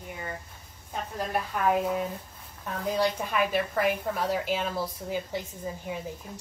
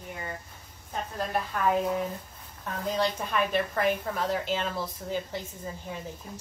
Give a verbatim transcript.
here, stuff for them to hide in. Um, they like to hide their prey from other animals, so they have places in here they can